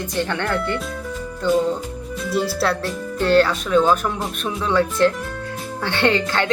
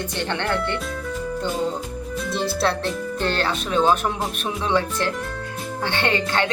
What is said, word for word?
এখানে আর কি। তো জিনিসটা দেখতে আসলে অসম্ভব সুন্দর লাগছে, মানে খাইতে